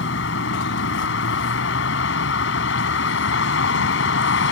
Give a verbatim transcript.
(no speech)